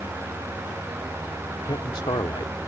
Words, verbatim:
Molten starlight.